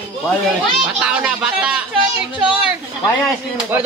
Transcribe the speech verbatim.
Bata na, bata. Picture, picture.